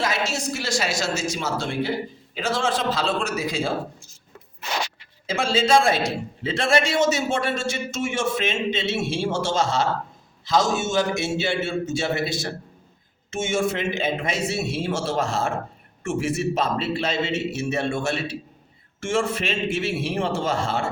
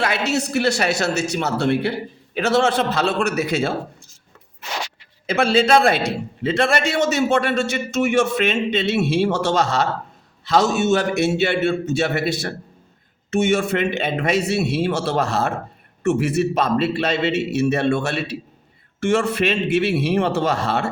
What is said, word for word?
Writing স্কিলের suggestion দিচ্ছি মাধ্যমিকের, এটা তোমরা সব ভালো করে দেখে যাও। এবার লেটার রাইটিং, লেটার রাইটিং এর মধ্যে ইম্পর্টেন্ট হচ্ছে to your friend telling him অথবা her how you have enjoyed your Puja vacation, to your friend advising হিম অথবা her to visit public library in their locality, to your friend giving হিম অথবা হার